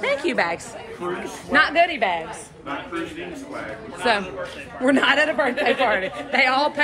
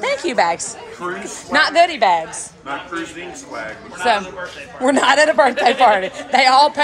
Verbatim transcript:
Thank you bags. Not goodie bags. Not Christine's swag. So, we're not at a birthday party. They all pay.